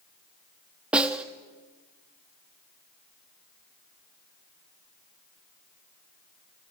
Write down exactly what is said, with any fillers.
(no speech)